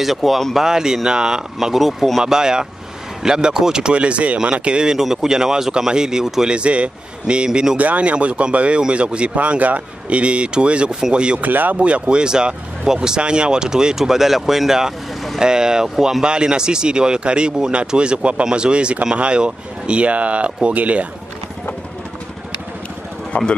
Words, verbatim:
Iweze kuwa mbali na magrupu mabaya. Labda coach tuelezee, maana wewe ndio umekuja na wazo kama hili, utuelezee ni mbinu gani ambazo kwamba wewe umeweza kuzipanga ili tuweze kufungua hiyo klabu ya kuweza kuwakusanya watoto wetu badala kwenda eh, kuwa mbali na sisi, ili wawe karibu na tuweze kuwapa mazoezi kama hayo ya kuogelea. Alhamdulillah.